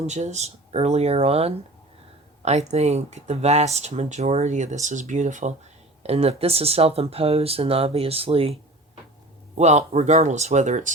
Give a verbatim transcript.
challenges earlier on. I think the vast majority of this is beautiful. And if this is self-imposed, then obviously, well, regardless whether it's